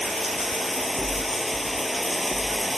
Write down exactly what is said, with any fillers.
(no speech)